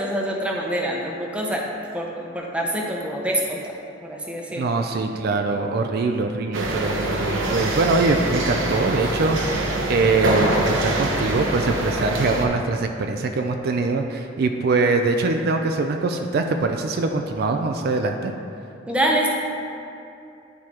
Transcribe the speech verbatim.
de otra manera, tampoco, o sea, por portarse como déspota, por así decirlo. No, sí, claro, horrible, horrible, pero pues, bueno, oye, me encantó, de hecho, eh, estar contigo, pues empezar, digamos, nuestras experiencias que hemos tenido, y pues, de hecho, ahorita tengo que hacer unas cositas, ¿te parece si lo continuamos más adelante? Dale.